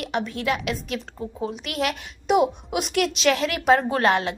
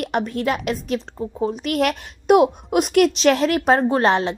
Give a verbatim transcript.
अभीरा इस गिफ्ट को खोलती है तो उसके चेहरे पर गुलाल लग